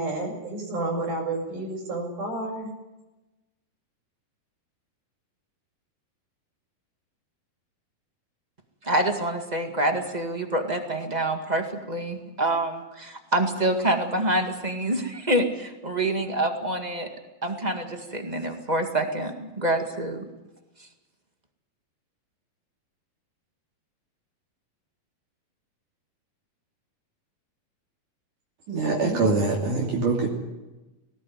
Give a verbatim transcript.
And based on what I reviewed so far, I just want to say gratitude. You broke that thing down perfectly. Um, I'm still kind of behind the scenes reading up on it. I'm kind of just sitting in it for a second. Gratitude. Yeah, I echo that. I think you broke it